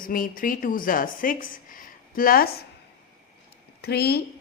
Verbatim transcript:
me three twos are six plus three